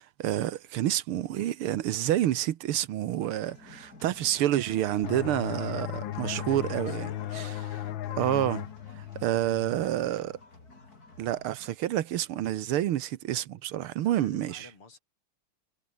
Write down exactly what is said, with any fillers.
آه، كان اسمه ايه؟ انا ازاي نسيت اسمه؟ آه، بتاع فيسيولوجي عندنا، آه، مشهور قوي يعني. اه. آه، لا افتكر لك اسمه، انا ازاي نسيت اسمه بصراحة. المهم ماشي.